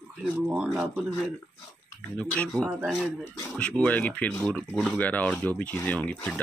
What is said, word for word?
खुशबू आएगी, फिर गुड़ गुड़ वगैरह और जो भी चीज़ें होंगी फिर